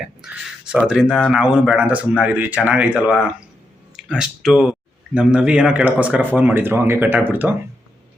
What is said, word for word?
So ಅದರಿಂದ ನಾವು ಬೇಡ ಅಂತ ಸುಮ್ಮನಾಗಿದ್ವಿ. ಚೆನ್ನಾಗೈತಲ್ವಾ ಅಷ್ಟು. ನಮ್ಮ ನವಿ ಏನೋ ಕೇಳೋಕ್ಕೋಸ್ಕರ ಫೋನ್ ಮಾಡಿದ್ರು, ಹಂಗೆ ಕಟ್ಟಾಗ್ಬಿಡ್ತು.